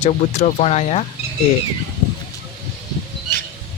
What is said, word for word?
ચબૂતરો પણ અહીંયા એ